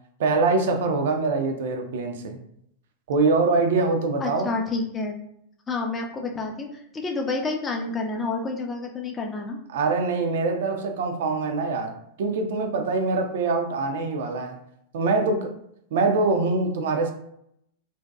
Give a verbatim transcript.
पहला ही सफर होगा मेरा ये तो एरोप्लेन से। कोई और आइडिया हो तो बताओ। अच्छा ठीक है। हाँ मैं आपको बताती हूँ। ठीक है, दुबई का ही प्लानिंग करना है ना, और कोई जगह का तो नहीं करना ना? अरे नहीं, मेरे तरफ से कंफर्म है ना यार, क्योंकि तुम्हें पता ही मेरा पे आउट आने ही वाला है। तो मैं तो मैं तो हूँ तुम्हारे